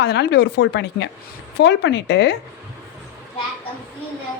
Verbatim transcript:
அதனால் இப்படி ஒரு ஃபோல்ட் பண்ணிக்கங்க. ஃபோல்ட் பண்ணிவிட்டு